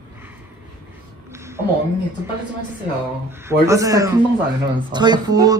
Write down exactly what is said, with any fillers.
어머 언니 좀 빨리 좀 해주세요. 월드스타 킹덤도 아니라면서. 저희 곧